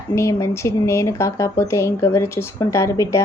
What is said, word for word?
నీ మంచిని నేను కాకపోతే ఇంకెవరు చూసుకుంటారు బిడ్డ?